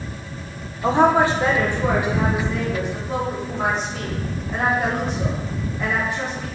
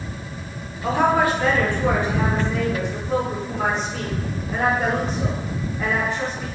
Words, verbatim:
Oh, how much better 'twere to have as neighbors the folk of whom I speak, and Actaluzzo, and Actruspi